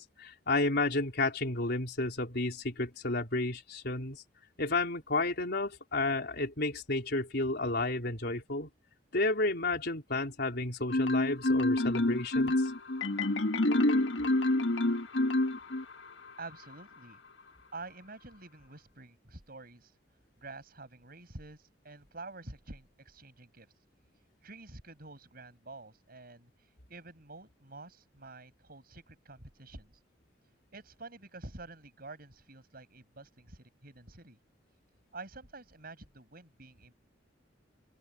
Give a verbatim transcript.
I imagine catching glimpses of these secret celebrations. If I'm quiet enough, uh, it makes nature feel alive and joyful. Do you ever imagine plants having social lives or celebrations? Absolutely. I imagine living whispering stories, grass having races, and flowers exchange, exchanging gifts. Trees could host grand balls, and even mo- moss might hold secret competitions. It's funny because suddenly gardens feels like a bustling city, hidden city. I sometimes imagine the wind being a